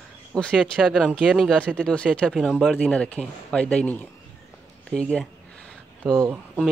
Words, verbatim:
उससे अच्छा अगर हम केयर नहीं कर सकते तो उससे अच्छा फिर हम बर्ड्स ही ना रखें, फ़ायदा ही नहीं है। ठीक है, तो